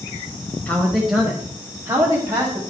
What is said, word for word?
How had they done it? How had they passed the